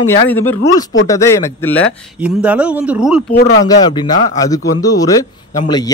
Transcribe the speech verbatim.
அவங்க யாரும் இந்த மாதிரி ரூல்ஸ் போட்டதே எனக்கு இல்லை. இந்த அளவு வந்து ரூல் போடுறாங்க அப்படின்னா அதுக்கு வந்து ஒரு நம்மளை